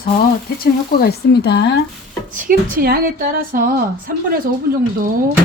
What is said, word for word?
그래서 대체는 효과가 있습니다. 시금치 양에 따라서 삼 분에서 오 분 정도